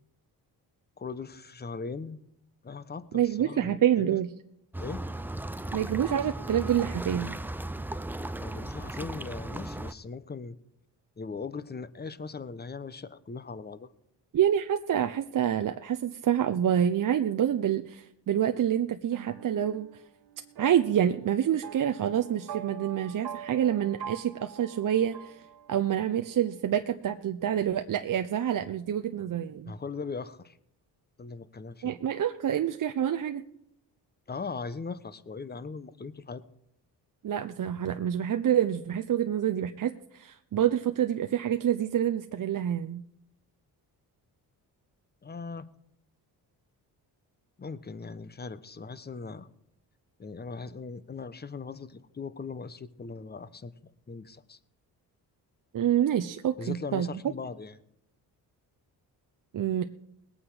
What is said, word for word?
كل دول في شهرين؟ لا هتعطل ما يجيبوش الصراحة لحافين كتير. دول. ايه؟ ما يجيبوش عشرة آلاف دول لحافين. عشرة كتير ماشي، بس ممكن يبقوا أجرة النقاش مثلا اللي هيعمل الشقة كلها على بعضها. يعني حاسه حاسه لا حاسه الصراحه افضل، يعني عادي اتبسط بال... بالوقت اللي انت فيه، حتى لو عادي يعني ما فيش مشكله خلاص. مش ما- مش هيحصل حاجه لما النقاش يتاخر شويه، او ما نعملش السباكه بتاعت البتاع دلوقتي. لا يعني بصراحه لا، مش دي وجهه نظري ما هو يعني. كل ده بيأخر، ده اللي بتكلم فيه. يعني ما يأخر ايه المشكله، احنا ولا حاجه. اه عايزين نخلص، هو ايه ده هنفضل مختلفين طول حياتنا؟ لا بصراحه لا، مش بحب مش بحس وجهه النظر دي. بحس برضه الفتره دي بيبقى فيها حاجات لذيذه لازم نستغلها يعني. آه ممكن يعني، مش عارف، بس بحس ان، يعني انا بحس ان انا شايف ان فترة الخطوبة كل ما قصرت كل ما بقى احسن، فننجز احسن. مم، ماشي بالذات اوكي لو الناس طيب. عارفين بعض يعني. مم،